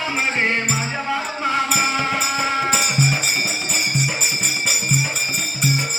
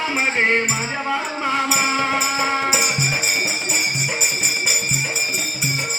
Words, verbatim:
(no speech)